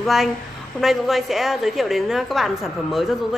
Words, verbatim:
Doanh. Hôm nay Dung Doanh sẽ giới thiệu đến các bạn sản phẩm mới do Dung Doanh